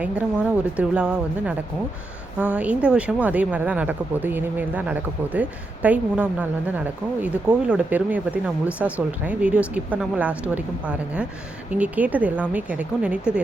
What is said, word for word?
பயங்கரமான ஒரு திருவிழாவாக வந்து நடக்கும். இந்த வருஷமும் அதே மாதிரி தான் நடக்க போகுது, இனிமேல் தான் நடக்க போகுது. தை மூணாம் நாள் வந்து நடக்கும். இது கோவிலோட பெருமையை பற்றி நான் முழுசாக சொல்கிறேன். வீடியோ ஸ்கிப் பண்ணாமல் லாஸ்ட் வரைக்கும் பாருங்கள். நீங்கள் கேட்டது எல்லாமே கிடைக்கும், நினைத்தது